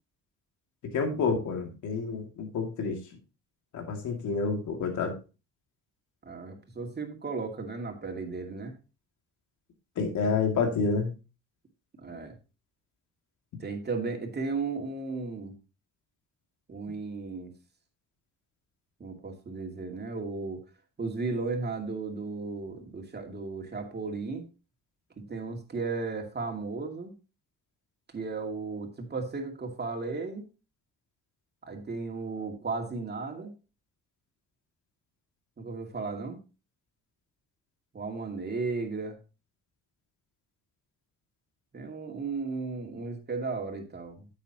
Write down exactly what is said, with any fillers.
Fiquei um pouco, mano. Fiquei um, um pouco triste. Dá pra sentir, né? Um pouco, coitado. A pessoa se coloca, né, na pele dele, né? Tem que ter a empatia, né? É. Tem também, tem um, um, uns, como eu posso dizer, né? O, os vilões lá do, do, do, Cha- do Chapolin, que tem uns que é famoso, que é o Tripa Seca que eu falei, aí tem o Quase Nada, nunca ouviu falar não? O Alma Negra, tem um, um, um, uns que é da hora e tal.